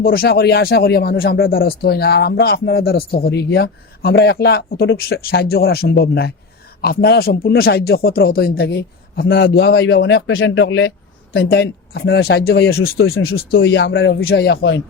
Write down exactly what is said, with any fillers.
ভরসা করি আশা করি মানুষ আমরা দ্বারস্থ হই না, আর আমরা আপনারা দ্বারস্থ করি গিয়া আমরা একলা অতটুকু সাহায্য করা সম্ভব নয়। আপনারা সম্পূর্ণ সাহায্য ক্ষেত্র অতদিন থাকি আপনারা দোয়া পাইবা। অনেক পেশেন্ট হলে তাই তাই আপনারা সাহায্য পাইয়া সুস্থ হয়েছেন, সুস্থ হইয়া আমরা অফিসে আইয়া কইন